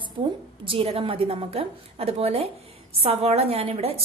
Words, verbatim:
Spoon ജീരകം മതി നമുക്ക്. അതുപോലെ സവാള ഞാനിവിടെ